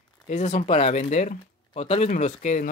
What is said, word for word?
Esas son para vender. O tal vez me los quede, ¿no?